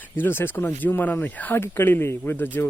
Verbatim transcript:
ಇದನ್ನು ಸೇರಿಸ್ಕೊಂಡು ನನ್ನ ಜೀವಮಾನನ ಹೇಗೆ ಕಳೀಲಿ, ಉಳಿದ ಜೀವ